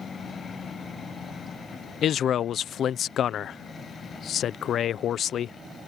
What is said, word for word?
Israel was Flint's gunner, said Gray hoarsely.